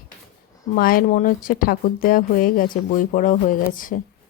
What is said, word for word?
মায়ের মনে হচ্ছে ঠাকুর দেওয়া হয়ে গেছে, বই পড়াও হয়ে গেছে।